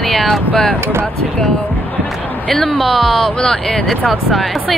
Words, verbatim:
out, but we're about to go in the mall. Well, not in, it's outside. Honestly,